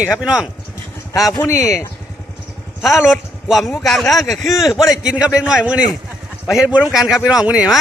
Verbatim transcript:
ครับพี่น้องถ้าผู้นี้ถ้ารถกว่ามือกลางทางก็คือว่าได้กินครับเล็กน้อยมือนี่ไปเฮ็ดบุญร่วมกันครับพี่น้องมือนี่มา